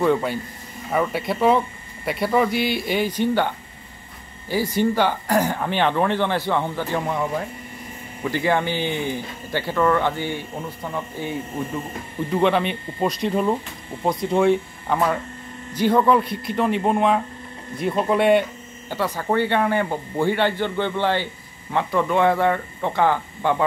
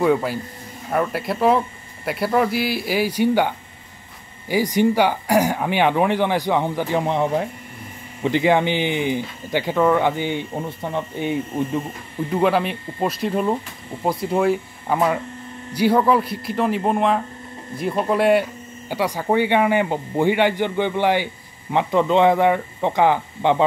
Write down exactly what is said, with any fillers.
কৰিব পাৰিম আৰু তেখেতক তেখেতৰ যি এই চিন্তা এই চিন্তা আমি আদৰণি জনাইছোঁ আহোম জাতীয় মহাসভাই গতিকে আমি তেখেতৰ আজি অনুষ্ঠানত এই উদ্যোগ উদ্যোগত আমি উপস্থিত হ'লোঁ উপস্থিত হৈ আমাৰ যিসকল শিক্ষিত নিবনুৱা যিসকলে এটা চাকৰিৰ কাৰণে বহিৰাজ্যত গৈ পেলাই মাত্ৰ দহ হাজাৰ টকা বা